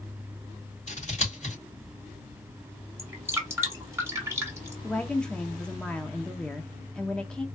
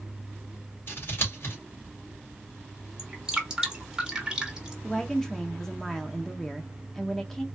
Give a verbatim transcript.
The wagon train was a mile in the rear, and when it came